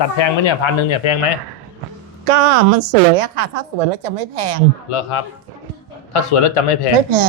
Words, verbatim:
ตัดแพงไหมเนี่ยพันหนึ่งเนี่ยแพงไหมก็มันสวยอะค่ะถ้าสวยแล้วจะไม่แพงเหรอครับถ้าสวยแล้วจะไม่แพงไม่แพง